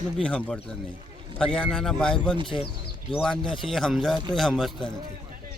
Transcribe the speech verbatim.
બી સાંભળતા નહીં. ફરિયાનાના ભાઈબંધ છે, જોવાન છે, એ સમજાવે તો એ સમજતા નથી.